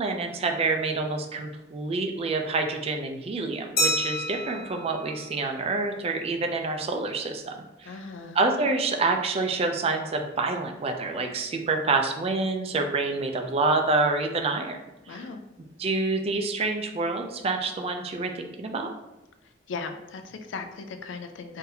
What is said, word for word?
Planets have air made almost completely of hydrogen and helium, which is different from what we see on Earth or even in our solar system. Uh-huh. Others actually show signs of violent weather, like super fast winds or rain made of lava or even iron. Wow. Do these strange worlds match the ones you were thinking about? Yeah, that's exactly the kind of thing that